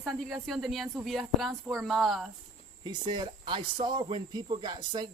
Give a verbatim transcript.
santificación tenían sus vidas transformadas. He said, I saw when people got